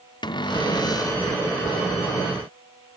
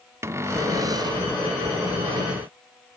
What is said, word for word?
(no speech)